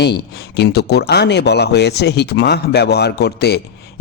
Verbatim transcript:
নেই, কিন্তু কোরআনে বলা হয়েছে হিকমাহ ব্যবহার করতে।